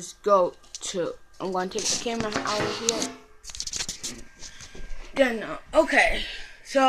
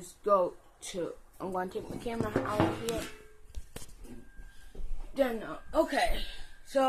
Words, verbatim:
Let's go to, I'm going to take the camera out of here. Then, uh, okay.